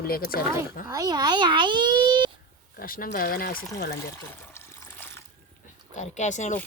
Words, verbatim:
ഉള്ളിയൊക്കെ ചേർത്തെടുക്കാം. കഷ്ണം വേകാൻ ആവശ്യത്തിന് വെള്ളം ചേർത്ത് കൊടുക്കാം. കറിക്ക് ആവശ്യമുള്ള